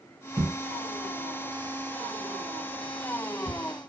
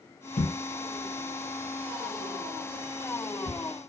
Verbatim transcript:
(no speech)